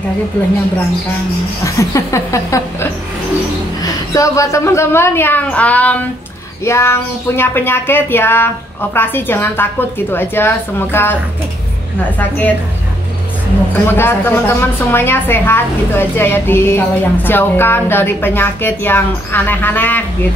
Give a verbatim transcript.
Kayaknya belahnya berangkang. So buat teman-teman yang um, yang punya penyakit ya, operasi jangan takut gitu aja. Semoga nggak sakit. Semoga teman-teman semuanya sehat gitu aja ya, dijauhkan dari penyakit yang aneh-aneh gitu.